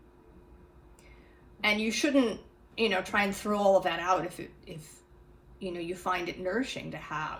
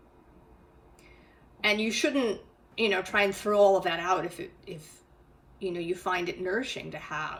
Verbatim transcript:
And you shouldn't, you know, try and throw all of that out if, it, if you know, you find it nourishing to have